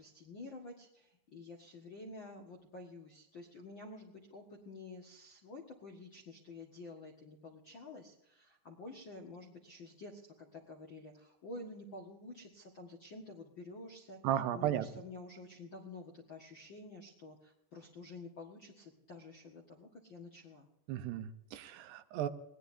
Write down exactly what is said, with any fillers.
прокрастинировать, и я всё время вот боюсь. То есть у меня может быть опыт не свой такой личный, что я делала, это не получалось, а больше, может быть, еще с детства, когда говорили: "Ой, ну не получится, там, зачем ты вот берешься?" Ага, Мне кажется, понятно. у меня уже очень давно вот это ощущение, что просто уже не получится, даже еще до того, как я начала. Мгм. А